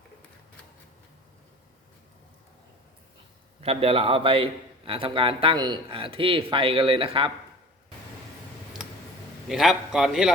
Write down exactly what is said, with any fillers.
ครับเดี๋ยวเราเอาไปทำการตั้งที่ไฟกันเลยนะครับนี่ครับก่อนที่เรา